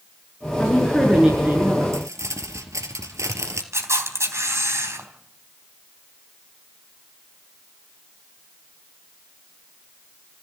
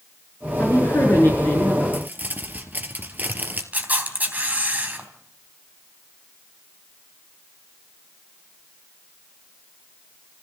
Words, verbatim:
Have you heard anything about it?